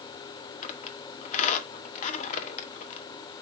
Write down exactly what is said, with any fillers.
(no speech)